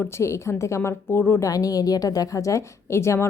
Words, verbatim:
করছে। এখান থেকে আমার পুরো ডাইনিং এরিয়াটা দেখা যায়। এই যে আমার